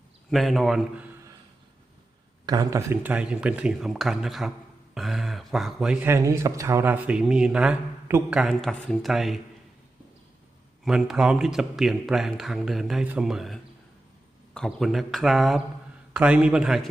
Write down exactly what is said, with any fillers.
แน่นอนการตัดสินใจจึงเป็นสิ่งสำคัญนะครับฝากไว้แค่นี้กับชาวราศีมีนนะทุกการตัดสินใจมันพร้อมที่จะเปลี่ยนแปลงทางเดินได้เสมอขอบคุณนะครับใครมีปัญหา